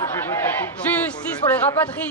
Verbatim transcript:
Justice pour les rapatriés.